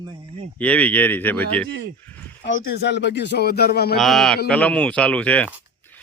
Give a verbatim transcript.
એવી કેરી છે બધી. આવતી સાલ બગીચો વધારવા માટે કલમું ચાલુ છે.